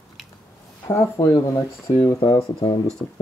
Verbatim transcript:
halfway to the next two with acetone just to